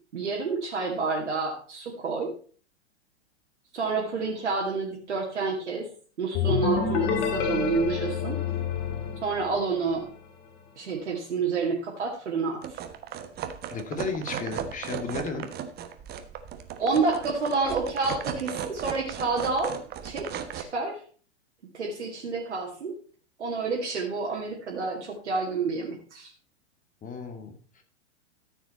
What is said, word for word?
Yarım çay bardağı su koy. Sonra fırın kağıdını dikdörtgen kes. Musluğun altında ıslat onu yumuşasın. Sonra al onu şey tepsinin üzerine kapat, fırına at. Ne kadar ilginç bir yemekmiş ya. Bu nerede? on dakika falan o kağıtta pişsin. Sonra kağıdı al, çek, çıkar. Tepsi içinde kalsın. Onu öyle pişir. Bu Amerika'da çok yaygın bir yemektir. Hmm.